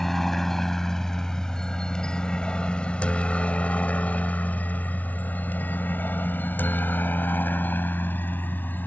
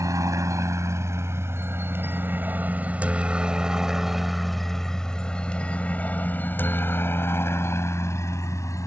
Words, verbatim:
(no speech)